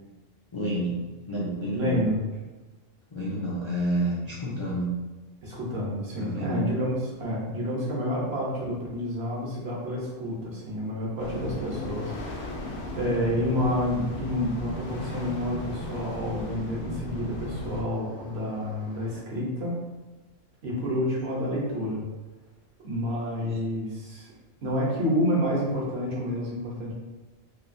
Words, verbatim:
Lene. Não, Lene não. Lênin, Lene não. É, escutando. escutando, sim. É, É, digamos, é, digamos que a maior parte do aprendizado se dá pela escuta, assim, a maior parte das pessoas. É, e uma, uma proporção menor do pessoal, em seguida, pessoal da, da escrita e, por último, a da leitura. Mas não é que uma é mais importante ou menos importante